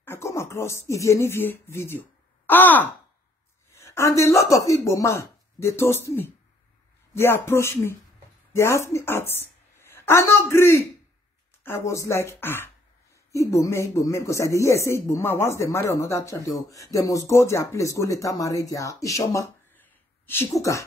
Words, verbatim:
I come across Ivienivie video. Ah! And a lot of Igbo man, they toast me. They approach me. They ask me ask. I no agree. I was like, ah, Igbo men, Igbo men, because I did hear say Igbo man, once they marry another tribe, they, they must go their place, go later marry their Ishoma, Shikuka.